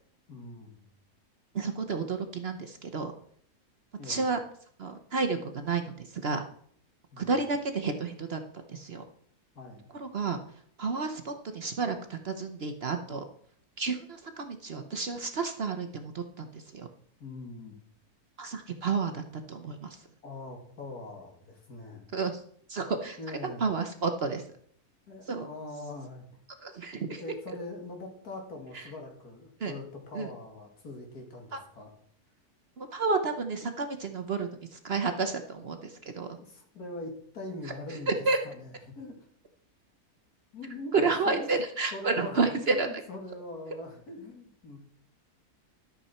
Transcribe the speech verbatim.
うん。でそこで驚きなんですけど、私ええ。はその体力がないのですが、下りうん。だけでヘトヘトだったんですよ。はい。ところが、パワースポットにしばらく佇んでいた後、急な坂道を私はスタスタ歩いて戻ったんですよ。うん。まさにパワーだったと思います。ああ、パワーですね。うん、そう、えそれがパワースポットです。え。え、そう。ああ、え、それ、登った後もしばらくうん、ずっとパうん。ワーは続いていたんですあ、か？まあパワーは多分ね、坂道登るのに使い果たしたと思うんですけど、それは一体意味あるんですかね。プラマイゼロ、それプラマイゼロは、だけど、それは、うん